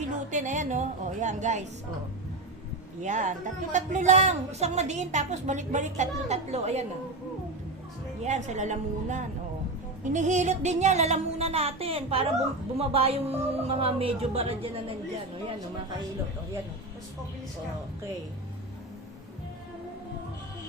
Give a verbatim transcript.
Pinutin, ayan o. Oh. O, yan guys. O. Oh. Yan. Tatlo-tatlo lang. Isang madiin, tapos balik-balik, tatlo-tatlo. Ayan o. Oh. Yan, sa lalamunan. O. Oh. Inihilot din yan, lalamunan natin. Para bum bumaba yung mga medyo bara dyan na nandyan. O, yan o, oh, mga kahilot. O, yan o. Oh. Okay.